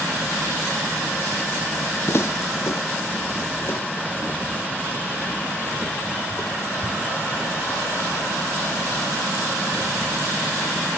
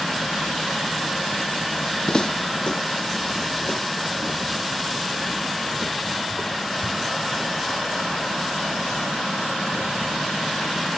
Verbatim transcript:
(no speech)